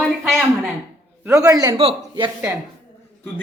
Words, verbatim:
खाया म्हणान रगडल्यान बघ एकट्यान